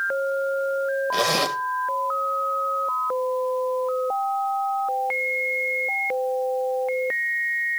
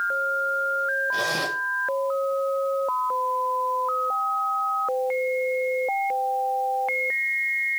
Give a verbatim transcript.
(no speech)